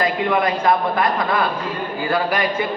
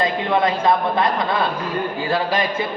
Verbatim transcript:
cycle वाला हिसाब बताया था ना, इधर गए चेक